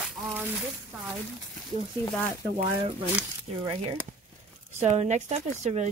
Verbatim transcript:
on this side, you'll see that the wire runs through right here. So next step is to really